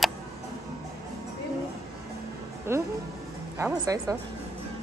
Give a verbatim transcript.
Mm-hmm. I would say so.